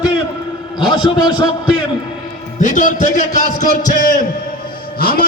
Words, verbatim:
অশুভ শক্তির ভিতর থেকে কাজ করছে।